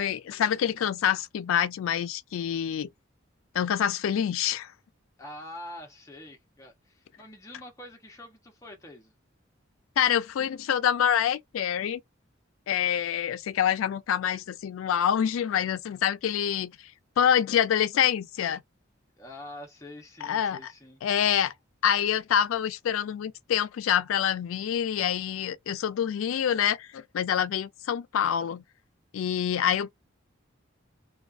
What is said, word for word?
Sabe aquele cansaço que bate, mas que é um cansaço feliz? Ah, sei. Mas me diz uma coisa, que show que tu foi, Thaís? Cara, eu fui no show da Mariah Carey. É, eu sei que ela já não tá mais assim no auge, mas assim, sabe aquele fã de adolescência? Ah, sei sim, Ah, sei sim. é, aí eu tava esperando muito tempo já pra ela vir, e aí eu sou do Rio, né? Mas ela veio de São Paulo. E aí eu